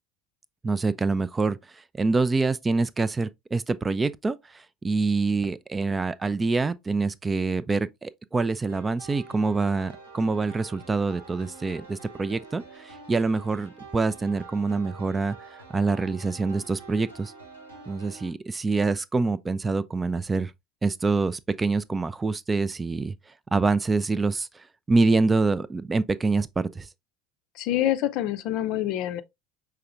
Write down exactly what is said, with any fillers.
No sé, que a lo mejor en dos días tienes que hacer este proyecto y, eh, a al día tienes que ver, eh, cuál es el avance y cómo va cómo va el resultado de todo este de este proyecto, y a lo mejor puedas tener como una mejora a la realización de estos proyectos. No sé si si has como pensado como en hacer estos pequeños como ajustes y avances, irlos midiendo en pequeñas partes. Sí, eso también suena muy bien.